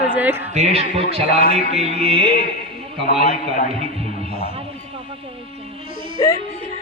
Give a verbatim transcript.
देश को चलाने के लिए कमाई का यही धंधा है।